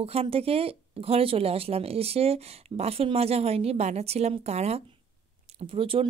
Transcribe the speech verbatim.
ওখান থেকে ঘরে চলে আসলাম। এসে বাসন মাজা হয়নি, বানাচ্ছিলাম কাড়া। প্রচণ্ড